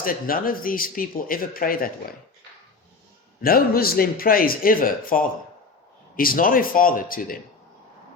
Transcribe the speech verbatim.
that none of these people ever pray that way. No Muslim prays ever, Father. He's not a father to them.